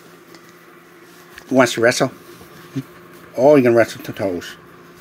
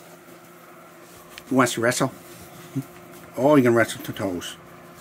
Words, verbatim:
Who wants to wrestle? Oh, you can wrestle to toes.